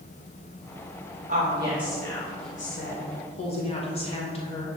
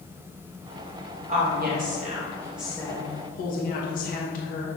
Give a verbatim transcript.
Ah, yes, now, he said, holding out his hand to her.